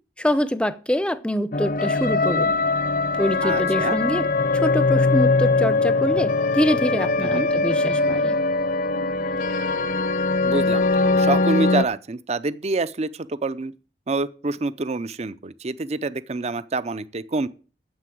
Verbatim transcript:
সহজ বাক্যে আপনি উত্তরটা শুরু করুন। পরিচিতদের আচ্ছা। সঙ্গে ছোট প্রশ্ন উত্তর চর্চা করলে ধীরে ধীরে আপনার হুম, আত্মবিশ্বাস বাড়ে। বুঝলাম। সহকর্মী যারা আছেন তাদের দিয়ে আসলে ছোট কল অ প্রশ্ন উত্তর অনুশীলন করেছি। এতে যেটা দেখলাম যে আমার চাপ অনেকটাই কম